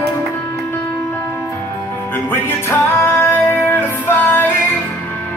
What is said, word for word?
And when you're tired